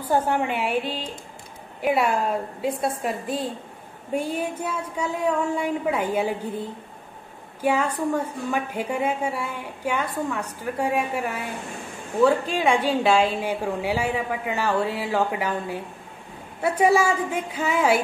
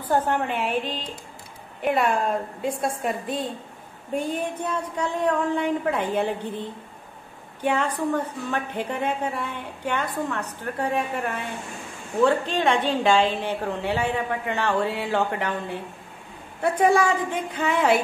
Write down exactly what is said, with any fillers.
सामने आई रही एड़ा डिस्कस कर दी भाई ये जो आजकल ऑनलाइन पढ़ाई लगी रही क्या सु मठे करया कराए क्या सु मास्टर करया कराए और केड़ा झिंडा इन्हें कोरोना लायरा पटना और इन्हें लॉकडाउन ने तो चल आज देखा है